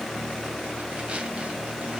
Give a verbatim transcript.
(no speech)